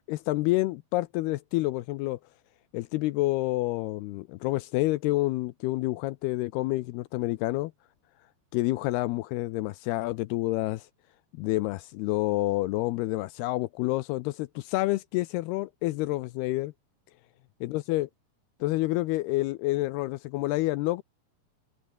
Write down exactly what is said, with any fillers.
es también parte del estilo. Por ejemplo, el típico mm, Robert Schneider, que es un, que es un dibujante de cómic norteamericano, que dibuja a las mujeres demasiado tetudas, demas- lo- los hombres demasiado musculosos. Entonces tú sabes que ese error es de Robert Schneider. Entonces, entonces yo creo que el, el error, entonces como la I A no...